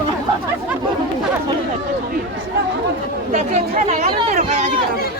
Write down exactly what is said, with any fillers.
나 지금 차 나가는 데로 가야지 그럼.